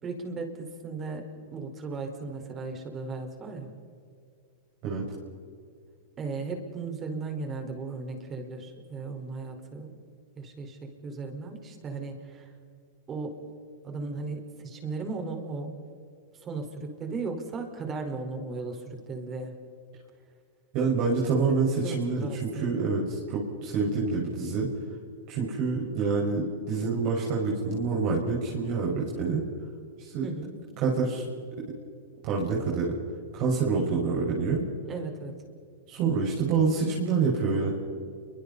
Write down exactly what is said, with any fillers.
Breaking Bad dizisinde Walter White'ın mesela yaşadığı hayat var ya. Evet. e, hep bunun üzerinden genelde bu örnek verilir. E, onun hayatı, yaşayış şekli üzerinden. İşte hani o adamın hani seçimleri mi onu o sona sürükledi yoksa kader mi onu o yola sürükledi diye Yani bence tamamen seçimleri. konuşulur Çünkü aslında. evet, çok sevdiğim de bir dizi. Çünkü yani dizinin başlangıcında normal bir kimya öğretmeni işte Hı hı. kader e, pardon, ne kaderi, kanser olduğunu öğreniyor. Evet, evet. Sonra işte bazı seçimler yapıyor yani.